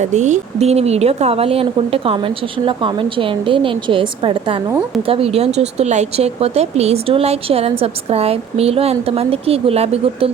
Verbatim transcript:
అది దీని వీడియో కావాలి అనుకుంటే కామెంట్ సెక్షన్లో కామెంట్ చేయండి, నేను చేసి పెడతాను. ఇంకా వీడియోని చూస్తూ లైక్ చేయకపోతే please do like, share and subscribe. మీలో ఎంతమందికి గులాబీ గుర్తులు